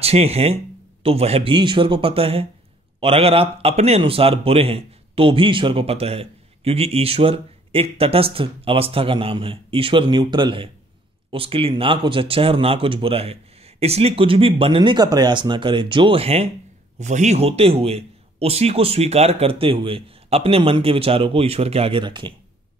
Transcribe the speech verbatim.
अच्छे हैं तो वह भी ईश्वर को पता है, और अगर आप अपने अनुसार बुरे हैं तो भी ईश्वर को पता है, क्योंकि ईश्वर एक तटस्थ अवस्था का नाम है। ईश्वर न्यूट्रल है, उसके लिए ना कुछ अच्छा है और ना कुछ बुरा है। इसलिए कुछ भी बनने का प्रयास ना करें, जो हैं वही होते हुए, उसी को स्वीकार करते हुए अपने मन के विचारों को ईश्वर के आगे रखें।